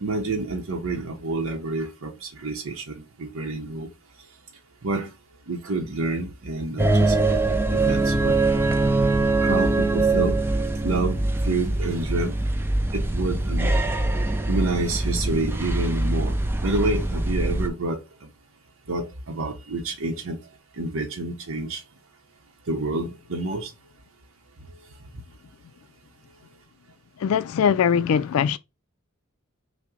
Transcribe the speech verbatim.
Imagine uncovering a whole library from civilization we barely know what we could learn, and not just events, but how people felt, loved, feared, and dreamt. It would um, humanize history even more. By the way, have you ever brought, thought about which ancient invention changed the world the most? That's a very good question.